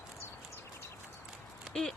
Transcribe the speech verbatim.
Et